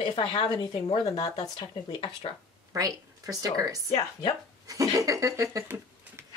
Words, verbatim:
If I have anything more than that, that's technically extra. Right. For stickers. So, yeah. Yep.